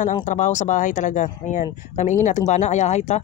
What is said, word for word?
Ang trabaho sa bahay talaga. Ayan. Kami ingin nating bana ayahay ta.